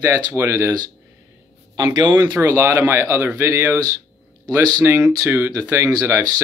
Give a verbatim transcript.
That's what it is. I'm going through a lot of my other videos, listening to the things that I've said.